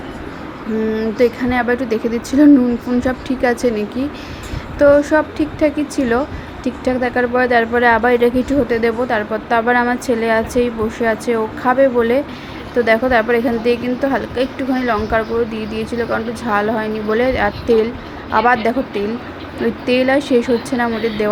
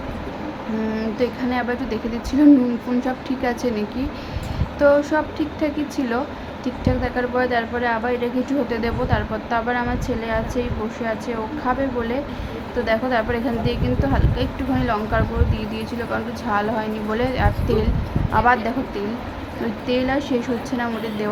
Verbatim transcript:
তো এখানে আবার একটু দেখে দিচ্ছিলো নুন ফুন সব ঠিক আছে নাকি। তো সব ঠিকঠাকই ছিল। ঠিকঠাক থাকার পরে তারপরে আবার এটাকে একটু হতে দেবো। তারপর তো আবার আমার ছেলে আছেই, বসে আছে, ও খাবে বলে। তো দেখো তারপর এখান থেকে কিন্তু হালকা একটুখানি লঙ্কার গুঁড়ো দিয়ে দিয়েছিলো, কারণ একটু ঝাল হয়নি বলে। আর তেল, আবার দেখো তেল, ওই তেল আর শেষ হচ্ছে না আমাদের দেওয়া।